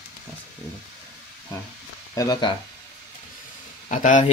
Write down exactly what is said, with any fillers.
ha. Hay ba ka? At uh,